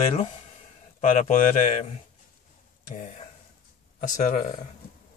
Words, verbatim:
para poder eh, eh, hacer... Eh,